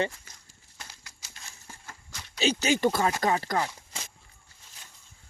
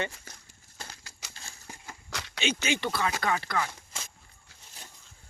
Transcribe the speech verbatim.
এই এই তো কাট কাট কাট